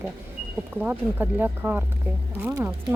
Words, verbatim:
Обкладинка для картки. А, це